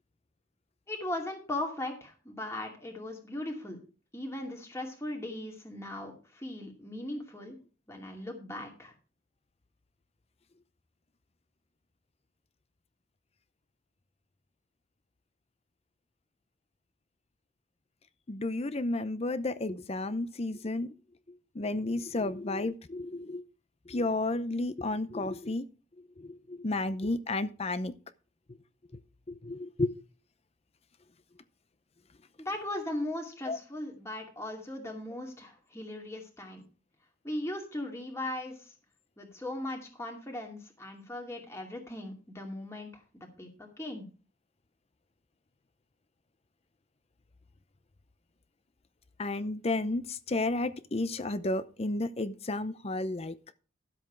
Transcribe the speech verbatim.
It wasn't perfect, but it was beautiful. Even the stressful days now feel meaningful when I look back. Do you remember the exam season when we survived purely on coffee, Maggie, and panic? That was the most stressful but also the most hilarious time. We used to revise with so much confidence and forget everything the moment the paper came. And then stare at each other in the exam hall like,